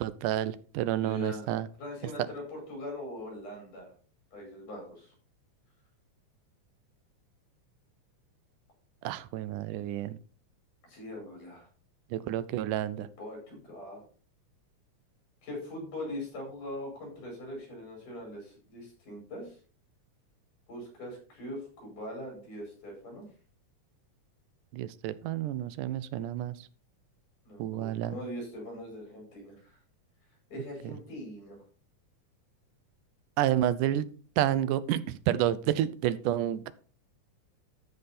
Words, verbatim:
Total, pero no, no Mira, está, Frank está. Sinatra, Portugal o Holanda, Países Bajos. Ah, güey, madre bien. Sí, hola. Yo creo que Holanda. Portugal. ¿Qué futbolista ha jugado con tres selecciones nacionales distintas? Puskas, Cruyff, Kubala, Di Stéfano. Di Stéfano, no sé, me suena más. No, Ku- Kubala. no, Di Stéfano es de Argentina. Es Ok. argentino. Además del tango, perdón, del, del tonk,